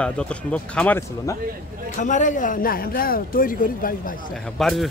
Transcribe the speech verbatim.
যত সম্ভব খামারে ছিল না? খামারে না, আমরা তৈরি করি বাড়ির